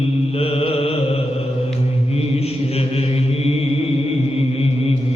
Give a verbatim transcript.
الله شهيد